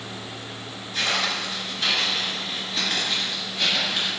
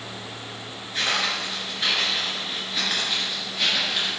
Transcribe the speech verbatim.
(no speech)